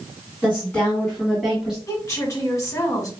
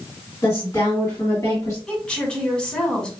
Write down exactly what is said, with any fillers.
Thus downward from a bank pers- Keep cheer to yourselves.